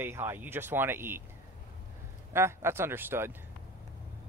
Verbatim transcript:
high. You just want to eat. Eh, that's understood.